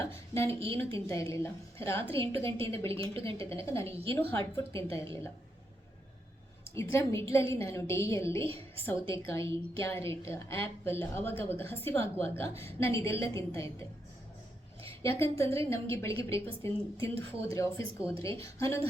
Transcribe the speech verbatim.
ನಾನು ಏನು ತಿಂತಾ ಇರಲಿಲ್ಲ. ರಾತ್ರಿ ಎಂಟು ಗಂಟೆಯಿಂದ ಬೆಳಿಗ್ಗೆ ಎಂಟು ಗಂಟೆ ತನಕ ನಾನು ಏನೂ ಹಾರ್ಡ್ ಫುಡ್ ತಿಂತಾ ಇರಲಿಲ್ಲ. ಇದರ ಮಿಡ್ಲಲ್ಲಿ ನಾನು ಡೇಯಲ್ಲಿ ಸೌತೆಕಾಯಿ, ಕ್ಯಾರೆಟ್, ಆ್ಯಪಲ್ ಅವಾಗವಾಗ ಹಸಿವಾಗುವಾಗ ನಾನು ಇದೆಲ್ಲ ತಿಂತಾ ಇದ್ದೆ. ಯಾಕಂತಂದರೆ ನಮಗೆ ಬೆಳಿಗ್ಗೆ ಬ್ರೇಕ್ಫಾಸ್ಟ್ ತಿನ್ ತಿಂದು ಹೋದರೆ ಆಫೀಸ್ಗೆ ಹೋದರೆ ಹನ್ನೊಂದು